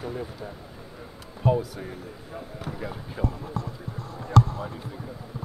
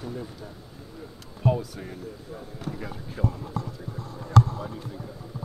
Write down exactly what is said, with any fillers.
Don't live with that. Paul was saying you guys are killing him with one three six. Why do you think that?